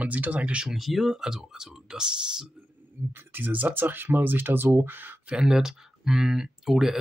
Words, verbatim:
man sieht das eigentlich schon hier, also, also dass dieser Satz, sag ich mal, sich da so verändert, oder